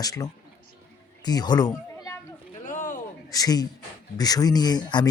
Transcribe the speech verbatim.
আসলো কি হলো সেই বিষয় নিয়ে আমি